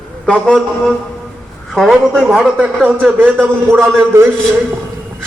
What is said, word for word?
তখন স্বভাবতই ভারত একটা হচ্ছে বেদ এবং পুরাণের দেশ,